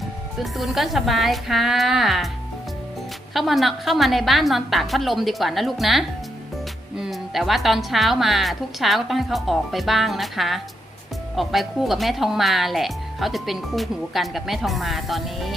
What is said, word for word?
ตุนตุนก็สบายค่ะเข้ามาเข้ามาในบ้านนอนตากพัดลมดีกว่านะลูกนะอืมแต่ว่าตอนเช้ามาทุกเช้าก็ต้องให้เขาออกไปบ้างนะคะออกไปคู่กับแม่ทองมาแหละเขาจะเป็นคู่หูกันกับแม่ทองมาตอนนี้